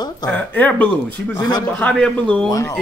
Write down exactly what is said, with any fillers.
Uh, air balloon. She was in a hot air balloon. Wow.